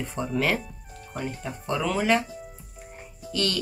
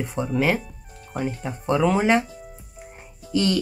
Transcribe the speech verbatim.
formé con esta fórmula y